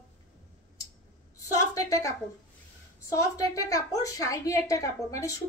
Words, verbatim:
soft একটা কাপড়, soft একটা কাপড়, শাইনি একটা কাপড়, মানে